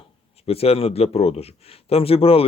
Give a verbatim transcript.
спеціально для продажу. Там зібрали